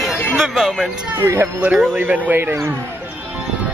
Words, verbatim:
The moment we have literally been waiting.